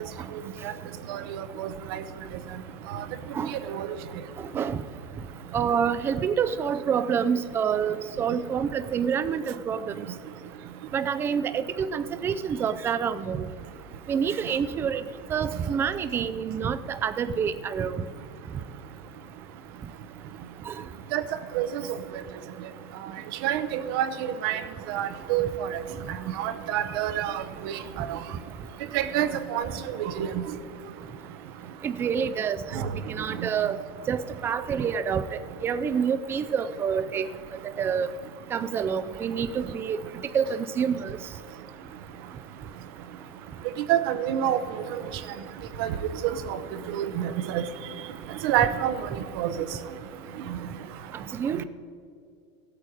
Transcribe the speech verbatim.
From India discovery or personalized medicine, uh, that would be a revolutionary. Uh, helping to solve problems, uh, solve complex environmental problems. But again, the ethical considerations are paramount. We need to ensure it serves humanity, not the other way around. That's a process of it, isn't it? Uh, ensuring technology remains a tool for us and not the other uh, way around. It requires a constant vigilance. It really does, and we cannot uh, just passively adopt every new piece of uh, tech that uh, comes along. We need to be critical consumers. Critical consumer of information and critical users of the tools themselves. It's a lifelong learning process. Absolutely.